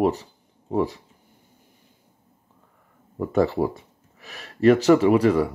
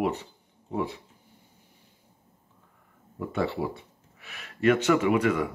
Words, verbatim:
Вот, вот. Вот так вот. И от центра вот это.